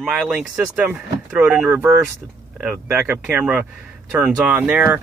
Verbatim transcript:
MyLink system, throw it into reverse, the backup camera turns on there.